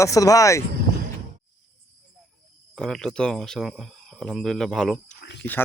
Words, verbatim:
আসাদ ভাই কালারটা তো আলহামদুলিল্লাহ ভালো। কি